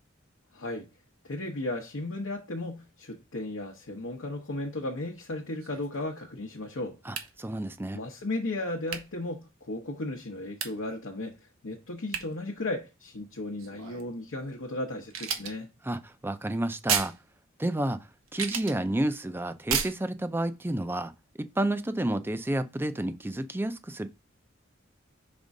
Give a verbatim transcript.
はい、テレビや新聞であっても出典や専門家のコメントが明記されているかどうかは確認しましょあ、そうなんですう。ね。マスメディアであっても広告主の影響があるため、ネット記事と同じくらい慎重に内容を見極めることが大切ですね。あ、わかりました。では、記事やニュースが訂正された場合っていうのは、一般の人でも訂正アップデートに気づきやすくする